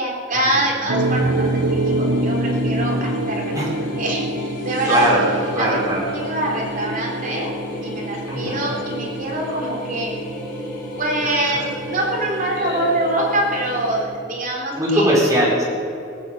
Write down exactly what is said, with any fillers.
Cada de todas partes de México, yo prefiero hacerme. De verdad, claro, claro, claro. Quiero ir al restaurante y me las pido y me quedo como que, pues, no con un mal sabor de boca, pero digamos muy que... comerciales.